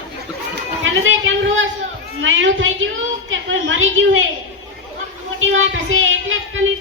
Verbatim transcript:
તમે બે કેમ રોવો છો? મરણું થઈ ગયું કે કોઈ મરી ગયું હે? મોટી વાત હશે એટલે તમે